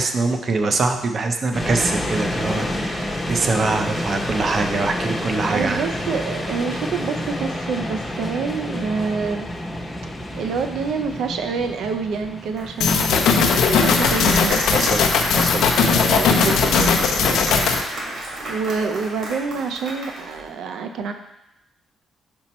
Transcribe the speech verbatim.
باحس إن هو ممكن يبقى صاحبي، باحس إن أنا باكسّل كده، اللي هو لسه بقى هاعرف على كل حاجة واحكي له كل حاجة هو عنها. بُص هي مش فكرة بس كسّل، بس كمان آآ اللي هو الدنيا ما فيهاش أمان أوي يعني كده عشان وصلت، وصلت و وبعدين عشان آآ كان ع